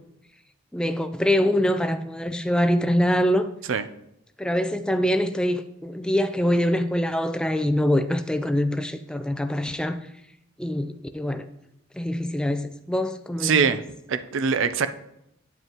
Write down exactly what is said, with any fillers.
me compré uno para poder llevar y trasladarlo, Sí. pero a veces también estoy días que voy de una escuela a otra y no voy, no estoy con el proyector de acá para allá. Y, y bueno, es difícil a veces. ¿Vos cómo lo Sí, llevas? ex- exact-